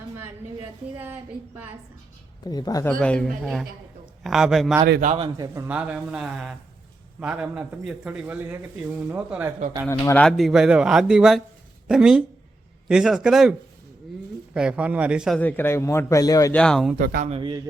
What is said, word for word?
અમાર નવરાત્રી થાય પછી પાછા પછી પાછા ભાઈ હા ભાઈ મારે દાવન છે પણ મારે હમણાં મારે હમણાં તબિયત થોડી વલી છે કે હું નહોતો રાખતો કારણ મારા હાર્દિકભાઈ તો હાર્દિકભાઈ તમે રિસર્ચ કરાવ્યું ભાઈ ફોનમાં રિસર્ચ કરાવ્યું મોટભાઈ લેવા જા હું તો કામે વી